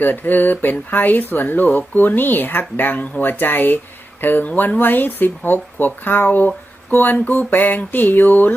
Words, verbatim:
เกิดเธอเป็นไพ่ส่วนลูกกูนี่ฮักดังหัวใจถึงวันไว้สิบหกขวบเข้ากวนกูแปลงที่อยู่